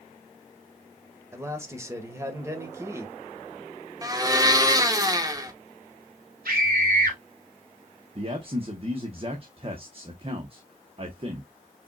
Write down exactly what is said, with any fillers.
At last he said he hadn't any key. The absence of these exact tests accounts, I think,